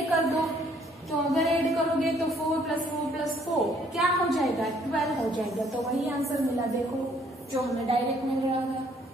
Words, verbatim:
कर दो, तो अगर ऐड करोगे तो four plus four plus four क्या हो जाएगा, ट्वेल्व हो जाएगा। तो वही आंसर मिला, देखो जो हमें डायरेक्ट मिल रहा है।